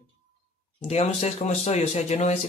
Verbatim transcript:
Díganme ustedes cómo estoy, o sea, yo no voy a decir